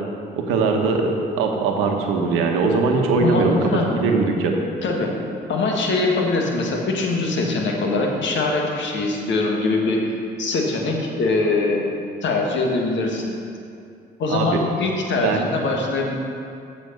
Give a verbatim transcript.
O kadar da ab abartı olur yani. O zaman hiç oynamayalım, Onu kapatıp ha gidelim dükkâna. tabii. Ama şey yapabilirsin mesela üçüncü seçenek olarak işaret fişeği istiyorum gibi bir seçenek e, tercih edebilirsin. O Abi zaman ilk ben tercihinle başlayalım.